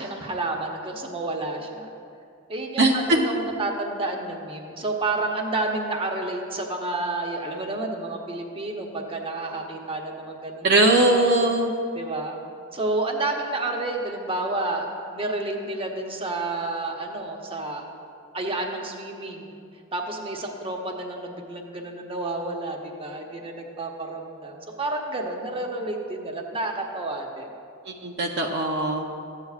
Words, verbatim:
siya ng halaman hanggang sa mawala siya. Ayun yung ano 'no, natatandaan na meme. So, parang ang daming naka-relate sa mga yung alam mo naman ang mga Pilipino pagka nakakakita ng mga gano'ng meme, True. 'di ba? So, ang daming naka-relate. Halimbawa, ni-relate nila dun sa ano, sa ayaan ng swimming. Tapos may isang tropa na lang na biglang gano'n na nawawala, 'di ba? Hindi na nagpaparamdam. So, parang gano'n nare-relate din nila at nakakatawa din. Mm, totoo.